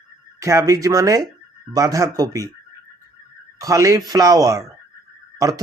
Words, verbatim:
ক্যাবিজ মানে বাঁধাকপি। কলিফ্লাওয়ার অর্থ